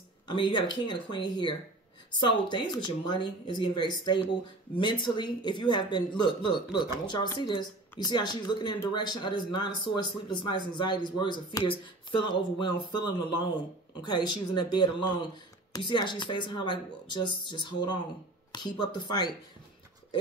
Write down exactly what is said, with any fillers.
I mean, you got a king and a queen here. So things with your money is getting very stable. Mentally, if you have been, look, look, look, I want y'all to see this. You see how she's looking in the direction of this Nine of Swords, sleepless nights, anxieties, worries, and fears, feeling overwhelmed, feeling alone. Okay, she was in that bed alone. You see how she's facing her like, well, just, just hold on. Keep up the fight.